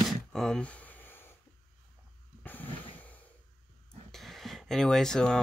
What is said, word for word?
Um. Anyway, so um.